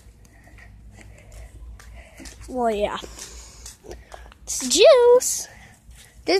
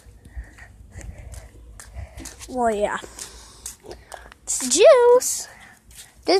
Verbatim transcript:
Well, yeah. It's juice.